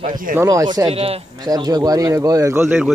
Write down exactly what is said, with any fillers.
No, no, è Sergio. Sergio Guarino, il gol del